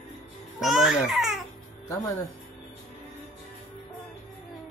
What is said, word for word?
Tama na. Tama na.